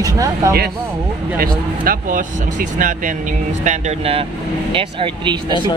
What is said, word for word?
Na, tama yes. ba? Oh, yes. Tapos, ang seats natin, yung standard na S R threes na S R